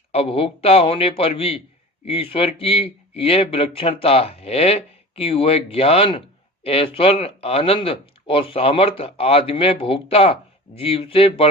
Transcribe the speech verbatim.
अभोक्ता होने पर भी ईश्वर की यह विलक्षणता है कि वह ज्ञान, ऐश्वर्य, आनंद और सामर्थ्य आदि में भोक्ता जीव से बढ़